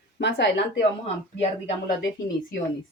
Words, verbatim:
Más adelante vamos a ampliar, digamos, las definiciones.